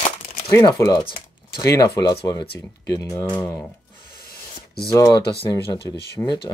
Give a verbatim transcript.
Trainer Full Arts. Trainer Full Arts wollen wir ziehen. Genau. So, das nehme ich natürlich mit.